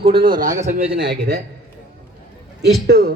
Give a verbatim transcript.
ಕೂಡ ರಾಗ ಸಂಯೋಜನೆ ಆಗಿದೆ. ಇಷ್ಟು